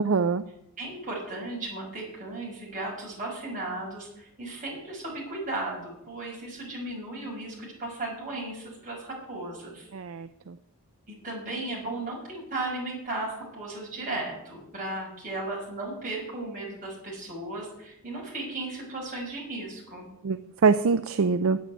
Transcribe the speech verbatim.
Aham. É importante manter cães e gatos vacinados e sempre sob cuidado, pois isso diminui o risco de passar doenças para as raposas. Certo. E também é bom não tentar alimentar as raposas direto, para que elas não percam o medo das pessoas e não fiquem em situações de risco. Hum, faz sentido.